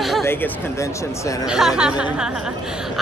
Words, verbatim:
in the Vegas Convention Center.